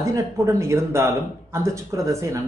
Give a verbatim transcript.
அதிநட்புடன் இருந்தாலும் அந்த சுக்கிர தசை